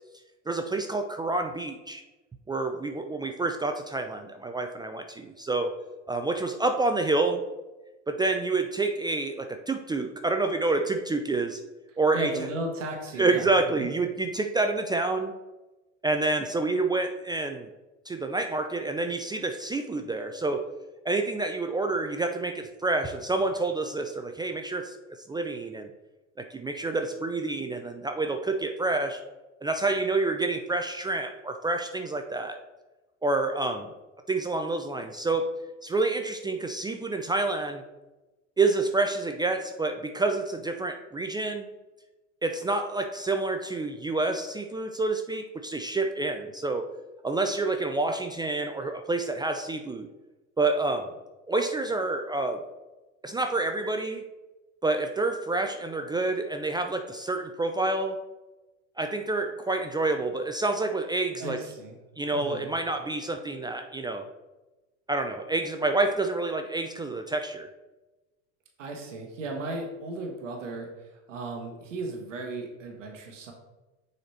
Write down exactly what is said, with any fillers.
There's a place called Karan Beach where we when we first got to Thailand that my wife and I went to. So, um, which was up on the hill, but then you would take a like a tuk-tuk. I don't know if you know what a tuk-tuk is, or yeah, a, a little taxi. Exactly. Yeah. You would you take that in the town, and then so we went in to the night market, and then you see the seafood there. So anything that you would order, you'd have to make it fresh. And someone told us this. They're like, hey, make sure it's it's living, and like you make sure that it's breathing, and then that way they'll cook it fresh. And that's how you know you're getting fresh shrimp or fresh things like that, or um, things along those lines. So it's really interesting because seafood in Thailand is as fresh as it gets, but because it's a different region, it's not like similar to U S seafood, so to speak, which they ship in. So unless you're like in Washington or a place that has seafood, but um, oysters are, uh, it's not for everybody, but if they're fresh and they're good and they have like the certain profile, I think they're quite enjoyable. But it sounds like with eggs, like, you know, mm-hmm. it might not be something that, you know, I don't know. Eggs, my wife doesn't really like eggs because of the texture. I see. Yeah, my older brother, um, he is very adventurous